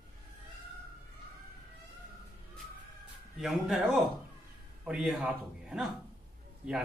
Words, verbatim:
ये अंगूठा है वो और ये हाथ हो गया है ना।